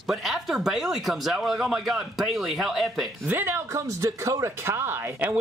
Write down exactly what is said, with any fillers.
But after Bayley comes out, we're like, oh my god, Bayley, how epic. Then out comes Dakota Kai, and we